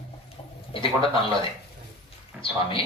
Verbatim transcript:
ఇది కూడా దానిలోనే. స్వామి